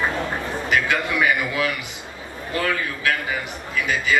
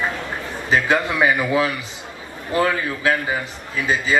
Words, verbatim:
The government wants all Ugandans in the